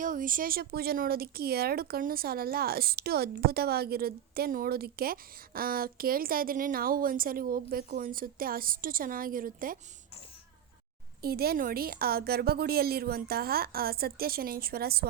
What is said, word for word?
ವಿಶೇಷ ಪೂಜೆ ನೋಡೋದಕ್ಕೆ ಎರಡು ಕಣ್ಣು ಸಾಲಲ್ಲ, ಅಷ್ಟು ಅದ್ಭುತವಾಗಿರುತ್ತೆ ನೋಡೋದಕ್ಕೆ. ಕೇಳ್ತಾ ಇದ್ದೀನಿ ನಾವು ಒಂದ್ಸಲಿ ಹೋಗಬೇಕು ಅನಿಸುತ್ತೆ, ಅಷ್ಟು ಚೆನ್ನಾಗಿರುತ್ತೆ. ಇದೇ ನೋಡಿ ಗರ್ಭಗುಡಿಯಲ್ಲಿರುವಂತಹ ಸತ್ಯಶನೇಶ್ವರ ಸ್ವಾಮಿ.